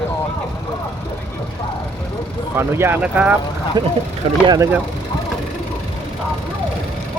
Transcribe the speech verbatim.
ขออนุญาตนะครับขออนุญาตนะครับ